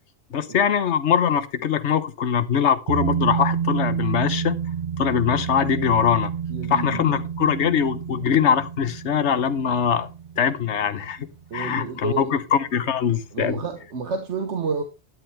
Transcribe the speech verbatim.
بس يعني مرة أنا أفتكر لك موقف، كنا بنلعب كورة برضه، راح واحد طلع بالمقشة، طلع بالمقشة وقعد يجري ورانا. يا فاحنا دين خدنا امي. الكورة جري و- وجرينا على آخر الشارع لما تعبنا يعني. كان طب موقف كوميدي خالص وما يعني. خ- ما خدش منكم